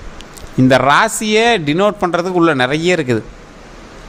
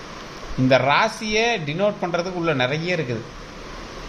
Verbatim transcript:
இந்த ராசியை டினோட் பண்ணுறதுக்கு உள்ள நிறைய இருக்குது.